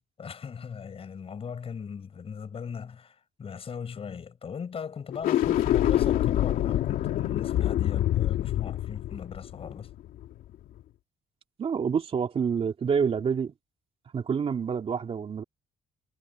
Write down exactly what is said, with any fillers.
يعني الموضوع كان بالنسبة لنا مأساوي شوية. طب انت كنت بقى مشهور في المدرسة وكده، ولا كنت من الناس الهادية اللي مش معروفين في المدرسة خالص؟ لا، هو بص، هو في الابتدائي والاعدادي احنا كلنا من بلد واحده،